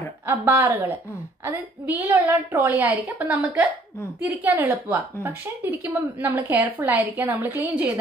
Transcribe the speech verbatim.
ബാറുകള് അത് വീലുള്ള ട്രോളി ആയിരിക്കും. അപ്പൊ നമുക്ക് തിരിക്കാൻ എളുപ്പമാണ്. പക്ഷെ തിരിക്കുമ്പോൾ നമ്മൾ കെയർഫുൾ ആയിരിക്കാം, നമ്മൾ ക്ലീൻ ചെയ്ത്